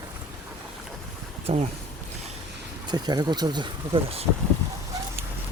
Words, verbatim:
Tamam. Tekerlek oturdu. Bu kadar.